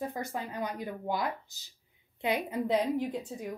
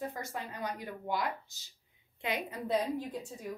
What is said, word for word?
the first line I want you to watch, okay? And then you get to do